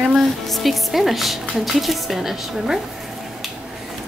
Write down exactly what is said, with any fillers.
Grandma speaks Spanish and teaches Spanish, remember?